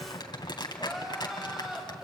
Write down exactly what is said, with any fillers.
(no speech)